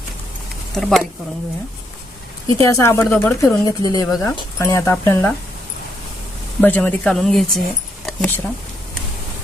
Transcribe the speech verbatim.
तर बारीक करून घेऊया. इथे असं आबडदोबड फिरून घेतलेली आहे बघा. आणि आता आपल्याला भज्यामध्ये काढून घ्यायचे हे मिश्रण.